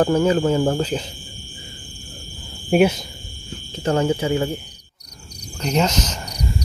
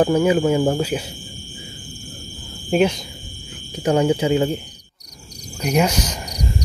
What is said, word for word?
Warnanya lumayan bagus guys. Oke guys, kita lanjut cari lagi. Oke guys,